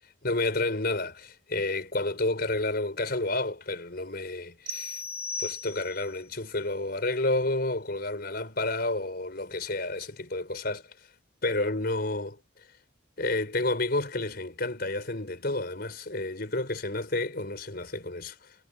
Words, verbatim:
No me atraen nada. Eh, cuando tengo que arreglar algo en casa lo hago, pero no me... Pues tengo que arreglar un enchufe, lo arreglo, o colgar una lámpara o lo que sea, ese tipo de cosas. Pero no... eh, tengo amigos que les encanta y hacen de todo. Además, eh, yo creo que se nace o no se nace con eso.